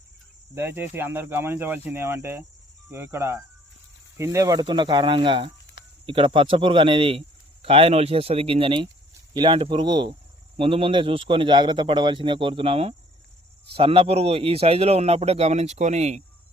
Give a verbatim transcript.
దయచేసి అందరూ గమనించవలసింది ఏమంటే ఇక్కడ పిందె పడుతున్న కారణంగా ఇక్కడ పచ్చ పురుగు అనేది కాయను ఒలిచేస్తుంది గింజని. ఇలాంటి పురుగు ముందు ముందే చూసుకొని జాగ్రత్త పడవలసిందే కోరుతున్నాము. సన్న పురుగు ఈ సైజులో ఉన్నప్పుడే గమనించుకొని